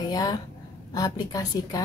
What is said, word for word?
saya aplikasikan